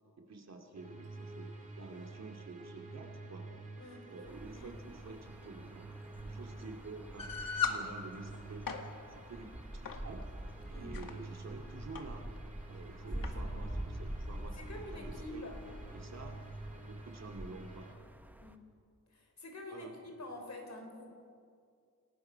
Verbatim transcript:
Et puis ça se fait ça se la relation se se plante quoi. Heu, une fois une fois qu'il te il faut se dire que, ben, madame le ministre, ça fait trente ans et je serai toujours là. Heu, il faut il faut avoir cette il faut avoir C'est cette comme une équipe. et ça, beaucoup de gens ne l'ont pas. C'est comme une Voilà. équipe en fait, un groupe.